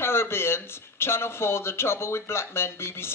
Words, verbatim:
Caribbeans, Channel four, The Trouble with Black Men, B B C